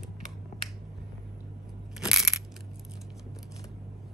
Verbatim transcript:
(no speech)